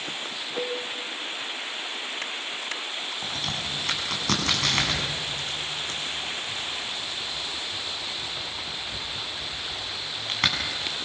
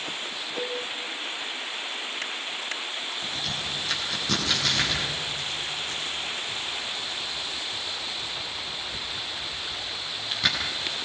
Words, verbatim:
(no speech)